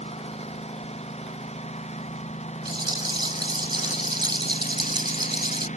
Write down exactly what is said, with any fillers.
(no speech)